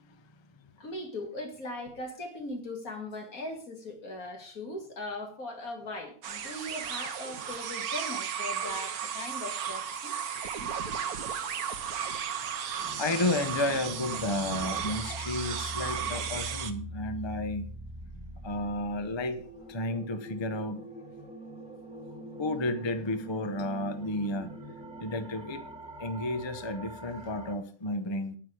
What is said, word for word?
Me too. It's like uh, stepping into someone else's uh, shoes uh, for a while. Do you have a favorite genre for that kind of processing? I do enjoy a good uh, mystery. It's like a puzzle, and I uh, like trying to figure out who did it before uh, the uh, detective. It engages a different part of my brain.